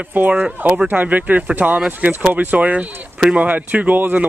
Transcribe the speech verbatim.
four overtime victory for Thomas against Colby Sawyer. Primo had two goals in the